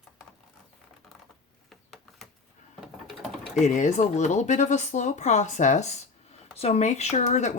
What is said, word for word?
It is a little bit of a slow process, so make sure that